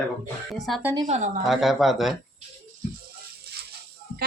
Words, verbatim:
सातानी बनवणार. हा काय पाहतोय?